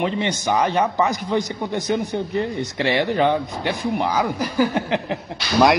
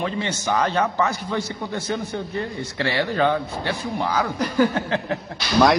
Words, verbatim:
Um monte de mensagem, rapaz, que foi isso que aconteceu, não sei o quê. Eles credo, já até filmaram. Mas